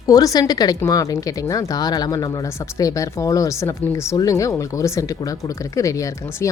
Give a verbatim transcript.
ஒரு சென்ட் கிடைக்குமா அப்படின்னு கேட்டிங்கன்னா தாராளமாக நம்மளோட சப்ஸ்கிரைபர் ஃபாலோவர்ஸ் அப்படி நீங்கள் சொல்லுங்கள், உங்களுக்கு ஒரு சென்ட் கூட கொடுக்குறதுக்கு ரெடியாக இருக்காங்க.